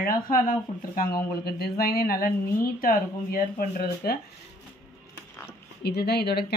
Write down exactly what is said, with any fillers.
அழகாக தான் கொடுத்துருக்காங்க. உங்களுக்கு டிசைனே நல்லா நீட்டாக இருக்கும் வியர் பண்ணுறதுக்கு. இதுதான் இதோட